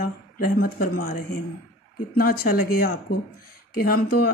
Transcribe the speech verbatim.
रहमत फरमा रहे हों। कितना अच्छा लगे आपको कि हम तो